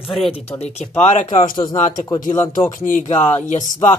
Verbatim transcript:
vredi tolike para. Kao što znate, kod Ilan To knjiga je svaki